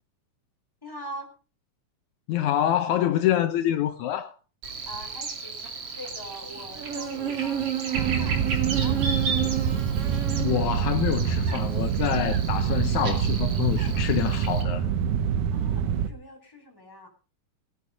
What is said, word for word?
你好。你好，好久不见，最近如何？啊，还行。这个我刚吃完饭，你呢？我还没有吃饭，我在打算下午去和朋友去吃点好的。啊，你准备要吃什么呀？